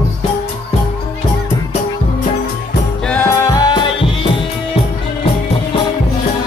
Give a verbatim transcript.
(no speech)